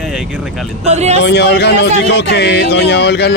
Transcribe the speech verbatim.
Hay que recalentar. Doña Olga nos dijo que doña Olga